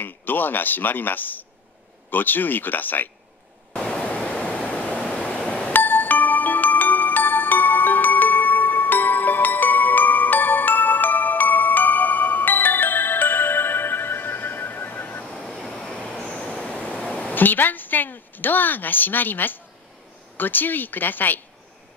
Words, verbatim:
ドアが閉まります。ご注意ください。にばん線ドアが閉まります。ご注意ください。